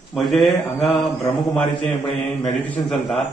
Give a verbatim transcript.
म्हणजे हांगा ब्रह्मकुमारीचे मेडिटेशन चलता